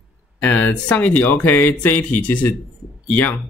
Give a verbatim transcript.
呃，上一题 OK， 这一题其实一样，